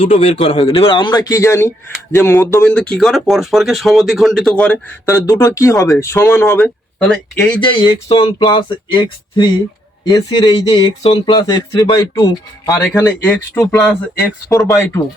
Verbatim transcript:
দুটো বের করা হয়ে গেল। এবার আমরা কি জানি যে মধ্যবিন্দু কি করে, পরস্পরকে সমদ্বিখণ্ডিত করে, তাহলে দুটো কি হবে, সমান হবে। তাহলে এই যে x one plus x three এসির এই যে x one plus x three by two আর এখানে x two plus x four by two,